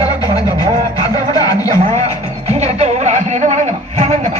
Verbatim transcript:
வணங்கணும். அதை விட அதிகமா இங்க இருக்க ஒவ்வொரு ஆசிரியரும் வணங்கணும்.